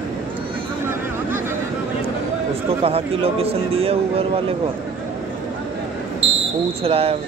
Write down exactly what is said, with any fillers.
उसको कहाँ की लोकेशन दी है उबर वाले को, पूछ रहा है।